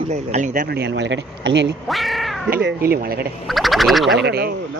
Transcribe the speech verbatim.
ಅಲ್ಲಿ ಇದಾರೆ ನೋಡಿ ಅಲ್ಲಿ ಒಳಗಡೆ ಅಲ್ಲಿ ಅಲ್ಲಿ ಇಲ್ಲಿ ಒಳಗಡೆ ಒಳಗಡೆ